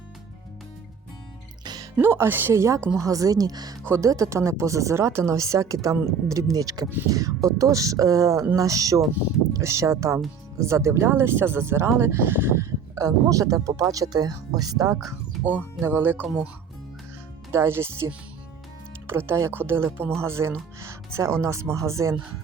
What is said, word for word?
Ну, а ще як в магазині ходити та не позазирати на всякі там дрібнички. Отож, на що ще там задивлялися, зазирали, можете побачити ось так у невеликому дайджесті про те, як ходили по магазину. Це у нас магазин